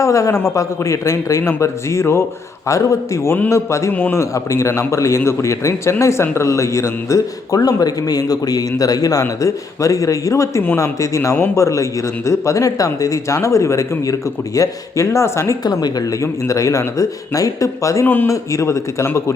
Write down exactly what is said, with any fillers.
இரண்டாவதாக நம்ம பார்க்கக்கூடிய ட்ரெயின் ட்ரெயின் நம்பர் ஜீரோ அறுபத்தி ஒன்று பதிமூணு அப்படிங்கிற நம்பரில் இயங்கக்கூடிய ட்ரெயின் சென்னை சென்ட்ரலில் இருந்து கொல்லம் வரைக்குமே இயங்கக்கூடிய இந்த ரயிலானது வருகிற இருபத்தி மூணாம் தேதி நவம்பரில் இருந்து பதினெட்டாம் தேதி ஜனவரி வரைக்கும் இருக்கக்கூடிய எல்லா சனிக்கிழமைகள்லையும் இந்த ரயிலானது நைட்டு பதினொன்று இருபதுக்கு கிளம்பக்கூடிய